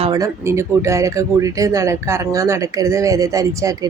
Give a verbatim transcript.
ആവണം. നിൻ്റെ കൂട്ടുകാരൊക്കെ കൂടിയിട്ട് നട കറങ്ങാൻ നടക്കരുത്, വേദയെ തനിച്ചാക്കരുത്.